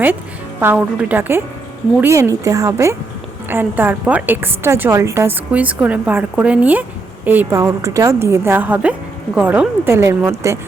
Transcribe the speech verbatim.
সমেত পাউরুটিটাকে মুড়িয়ে নিতে হবে। অ্যান্ড তারপর এক্সট্রা জলটা স্কুইজ করে বার করে নিয়ে এই পাউরুটিটাও দিয়ে দেওয়া হবে গরম তেলের মধ্যে।